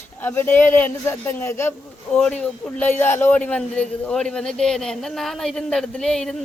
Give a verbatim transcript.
அப்போ டேடேன்னு சத்தம் கேட்க ஓடி பிள்ளை இதால் ஓடி வந்துருக்குது. ஓடி வந்து டேடேன்னு நான் இருந்த இடத்துலேயே இருந்தேன்.